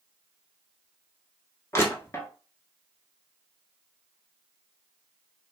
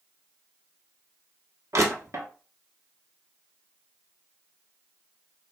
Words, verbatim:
(no speech)